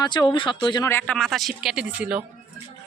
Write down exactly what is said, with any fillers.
হচ্ছে অভিশপ্ত, ওই জন্য ওর একটা মাথা শিপ কেটে দিছিল।